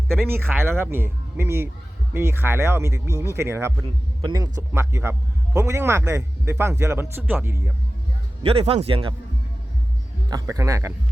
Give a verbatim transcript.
แต่ไม่มีขายแล้วครับนี่ไม่มีไม่มีขายแล้วมีแต่มีมีแค่นี้นะครับเพิ่นเพิ่นยังหมักอยู่ครับผมก็ยังหมักเลยได้ฟังเสียงแล้วมันสุดยอดดีๆครับเดี๋ยวได้ฟังเสียงครับอ่ะไปข้างหน้ากัน